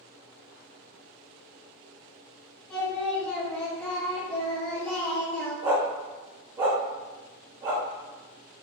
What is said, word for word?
(no speech)